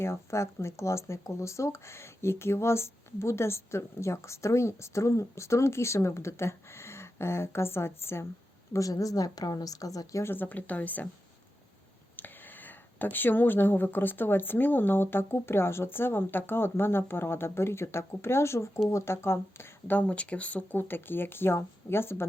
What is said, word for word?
Ефектний класний колосок, який у вас буде як струн, струн, стрункішими будете е, казатися. Боже, не знаю, як правильно сказати, я вже заплітаюся. Так що можна його використовувати сміло на отаку пряжу. Це вам така от мене порада. Беріть отаку пряжу, в кого така дамочки в соку, такі як я. Я себе